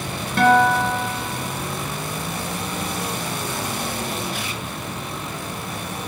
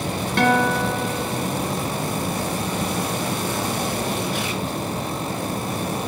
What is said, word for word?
(no speech)